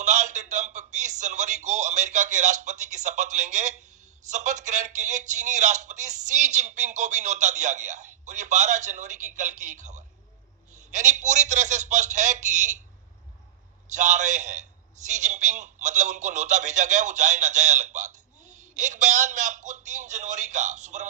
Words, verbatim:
Donald Trump बीस जनवरी को America के राष्ट्रपति की शपथ लेंगे। शपथ ग्रहण के लिए चीनी राष्ट्रपति शी जिनपिंग को भी न्योता दिया गया है और ये बारह जनवरी की कल की खबर है। यानी पूरी तरह से स्पष्ट है कि जा रहे हैं शी जिनपिंग, मतलब उनको न्योता भेजा गया, वो जाए ना जाए अलग बात है। एक बयान में आपको तीन जनवरी का सुब्रमण्यम